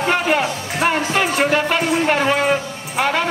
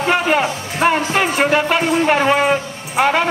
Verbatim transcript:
接着咱正常的管理委员会啊，咱。